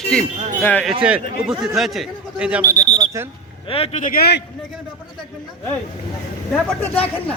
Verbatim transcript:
Team এসে উপস্থিত হয়েছে। এই যে আপনারা দেখতে পাচ্ছেন, একটু দেখেন ব্যাপারটা দেখবেন না, ব্যাপারটা দেখেন না।